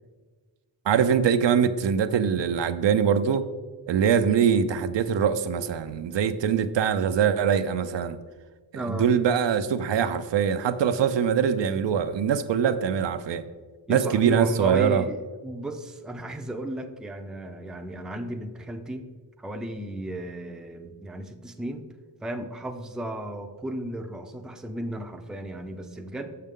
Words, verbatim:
عارف انت ايه كمان من الترندات اللي اللي عجباني برضو؟ اللي هي زميلي تحديات الرقص مثلا، زي الترند بتاع الغزاله رايقه مثلا. اه. دول بقى اسلوب حياه حرفيا، حتى الاطفال في المدارس بيعملوها، الناس كلها بتعملها حرفيا، يا ناس صاحبي كبيره ناس والله، صغيره. بص انا عايز اقول لك يعني، يعني انا عندي بنت خالتي حوالي آه، يعني ست سنين، فاهم، حافظه كل الرقصات احسن مني انا حرفيا يعني، بس بجد